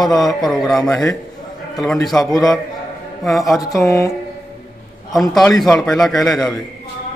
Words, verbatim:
ਦਾ programme ਹੈ ਇਹ ਤਲਵੰਡੀ ਸਾਬੋ ਦਾ। ਅੱਜ ਤੋਂ ਉਨਤਾਲੀ ਸਾਲ ਪਹਿਲਾਂ ਕਹਿ ਲਿਆ ਜਾਵੇ